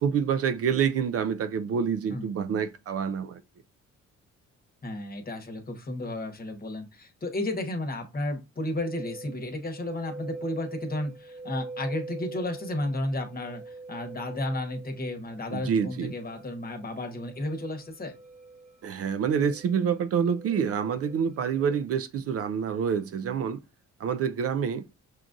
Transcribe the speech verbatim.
ফুপির বাসায় গেলেই কিন্তু আমি তাকে বলি যে, হুম। "একটু বানায় খাওয়ান আমাকে।" হ্যাঁ, এটা আসলে খুব সুন্দরভাবে আসলে বললেন। তো এই যে দেখেন মানে আপনার পরিবারের যে রেসিপিটা এটা কি আসলে মানে আপনাদের পরিবার থেকে ধরেন আ আগের থেকেই চলে আসতেছে? মানে ধরেন যে আপনার আ দাদা-নানি থেকে মানে দাদার জি, জীবন জি। থেকে বা তোর মা বাবার জীবনে এভাবে চলে আসতেছে? হ্যাঁ, মানে রেসিপির ব্যাপারটা হলো কি, আমাদের কিন্তু পারিবারিক বেশ কিছু রান্না রয়েছে। যেমন আমাদের গ্রামে